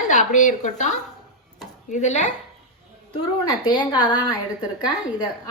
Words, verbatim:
இது அப்படியே இருக்கட்டும். இதில் துருவின தேங்காய் தான் நான் எடுத்திருக்கேன். இதை